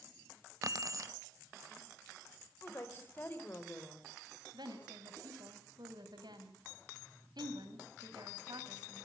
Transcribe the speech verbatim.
Oh, that's terrible, girl. Then it was a people who lived again. England, which I started in,